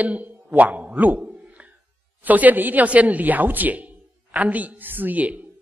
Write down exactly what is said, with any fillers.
网路。首先你一定要先了解安利事业